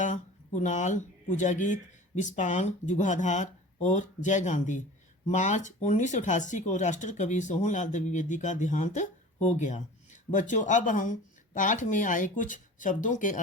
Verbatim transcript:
कुणाल, पूजा गीत, विस्पांग, जुगाधार और जय गांधी। मार्च उन्नीस सौ अठासी को राष्ट्र कवि सोहनलाल द्विवेदी का देहांत हो गया। बच्चों, अब हम पाठ में आए कुछ शब्दों के